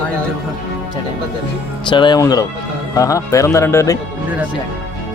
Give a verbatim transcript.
ചടയമംഗലം. ആഹാ, പേരെന്താ രണ്ടുപേരുടെ?